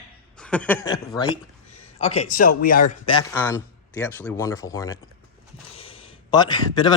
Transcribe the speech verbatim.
Right? Okay, so we are back on the absolutely wonderful Hornet. But a bit of a